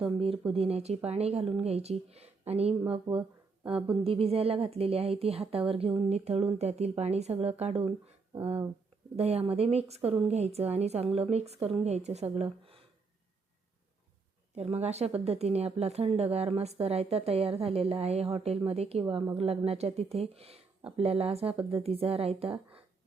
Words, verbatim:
कोथिंबीर, पुदिन्याची पाने घालून घ्यायची आणि मग बुंदी भिजायला घातलेली आहे ती हातावर घेऊन निथळून त्यातील पाणी सगळं काढून दह्यामध्ये मिक्स करून घ्यायचं आणि चांगलं मिक्स करून घ्यायचं सगळं। तर मग अशा पद्धतीने आपला थंडगार मस्त रायता तयार झालेला आहे। हॉटेलमध्ये किंवा मग लग्नाच्या तिथे आपल्याला अशा पद्धतीचा रायता